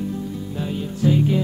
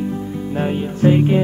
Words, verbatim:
Now you take it.